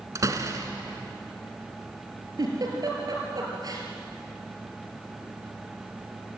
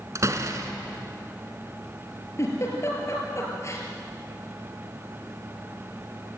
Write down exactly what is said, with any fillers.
(no speech)